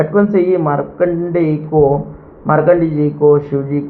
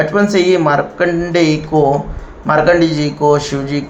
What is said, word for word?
बचपन से ही मार्कंडेय को मार्कंडेय जी को शिव जी